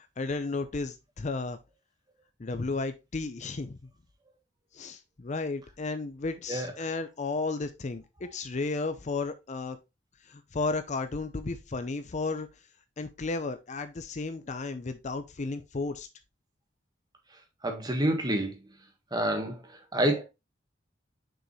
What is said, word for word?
I didn't notice the W I T. Right, and wits Yeah. and all the thing. It's rare for uh for a cartoon to be funny for and clever at the same time without feeling forced. Absolutely. And I